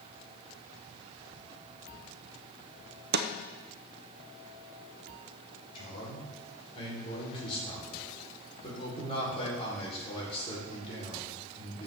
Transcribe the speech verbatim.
Ain't going to stop. But open not thy eyes while I set thee down.